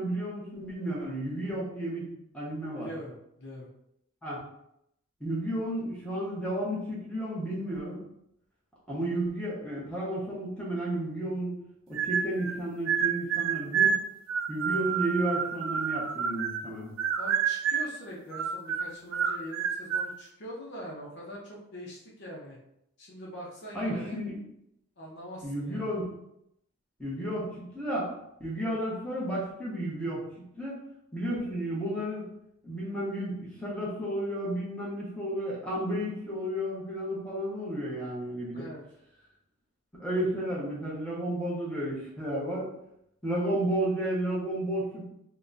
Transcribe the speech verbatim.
Biliyor musun bilmiyorum. Yu-Gi-Oh diye bir anime var. Biliyorum, biliyorum. Ha, Yu-Gi-Oh'un şu an devamı çekiliyor mu bilmiyorum. Ama Yu-Gi-Oh, e, para olsa muhtemelen Yu-Gi-Oh'un o çeken insanları, çeken insanları bulup Yu-Gi-Oh'un yeni versiyonlarını yaptırır muhtemelen. Ama çıkıyor sürekli. En son birkaç yıl önce yeni bir sezonu çıkıyordu da yani o kadar çok değiştik yani. Şimdi baksan Hayır, yine şimdi anlamazsın Yu-Gi-Oh! Yani. Yu-Gi-Oh çıktı da Yu-Gi-Oh'dan sonra başka bir Yu-Gi-Oh çıktı. Biliyorsun bunların bilmem bir sagası oluyor, bilmem nesi oluyor, Ambreach'i oluyor falan falan oluyor yani. Ne bileyim. Evet. Öyle şeyler. Mesela Dragon Ball'da da öyle şeyler var. Dragon Ball Z, Dragon Ball